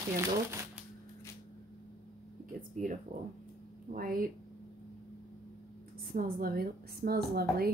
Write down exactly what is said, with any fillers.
candle. It gets beautiful. White. Smells lovely. Smells lovely.